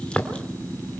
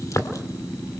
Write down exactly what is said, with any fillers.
(no speech)